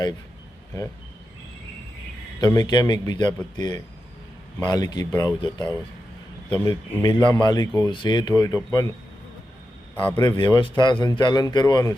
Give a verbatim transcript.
સાહેબ હે તમે કેમ એકબીજા પ્રત્યે માલિકી ભાવ જતાવો છો? તમે મિલના માલિકો શેઠ હોય તો પણ આપણે વ્યવસ્થા સંચાલન કરવાનું